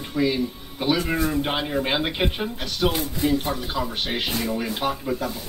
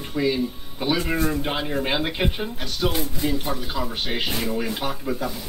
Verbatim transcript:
between the living room, dining room, and the kitchen, and still being part of the conversation. You know, we had talked about that before.